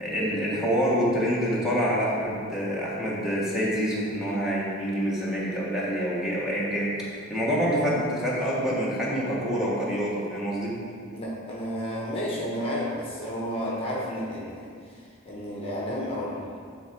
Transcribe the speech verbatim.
ال- الحوار والترند اللي طالع على احمد احمد السيد زيزو ان هو هيجي من الزمالك او الاهلي او جه او ايا كان. الموضوع برضه خد خد اكبر من حجمه ككوره وكرياضه، فاهم قصدي؟ لا انا ماشي، انا معاك، بس هو انت عارف ان ان ان الاعلام او